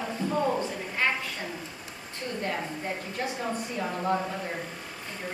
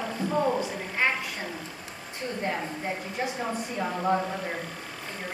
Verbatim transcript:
A pose and an action to them that you just don't see on a lot of other